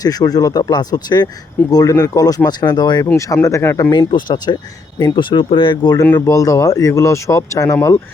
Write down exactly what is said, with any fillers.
সূর্যলতা plus হচ্ছে গোল্ডেনের কলস মাঝখানে দেওয়া এবং সামনে দেখেন একটা মেইন পোস্ট আছে। মেইন পোস্টের উপরে গোল্ডেনের বল দেওয়া, এগুলো সব চায়না মাল।